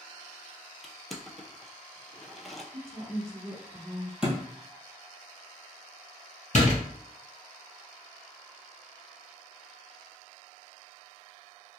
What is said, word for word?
That needs a whip behind.